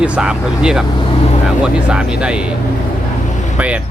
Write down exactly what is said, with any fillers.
ที่สามครับพี่ครับงวดที่สามนี่ได้แปด